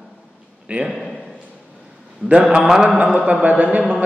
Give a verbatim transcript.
ya, dan amalan anggota badannya